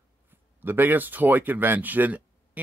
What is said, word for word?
the biggest toy convention